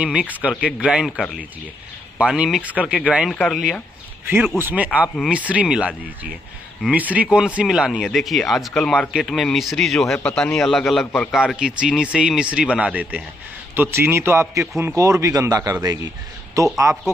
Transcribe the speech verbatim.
Mix करके grind कर लीजिए। पानी मिक्स करके ग्राइंड कर लिया, फिर उसमें आप मिश्री मिला दीजिए। मिश्री कौन सी मिलानी है? देखिए आजकल मार्केट में मिश्री जो है पता नहीं अलग अलग प्रकार की चीनी से ही मिश्री बना देते हैं, तो चीनी तो आपके खून को और भी गंदा कर देगी। तो आपको